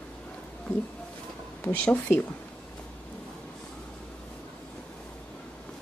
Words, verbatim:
E puxa o fio.